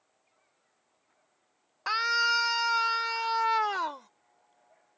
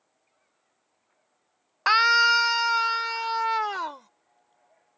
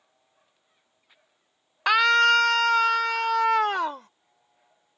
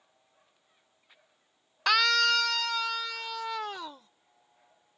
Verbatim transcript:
Ah!